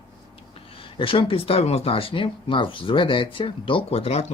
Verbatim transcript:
Якщо ми підставимо значення, у нас зведеться до квадратного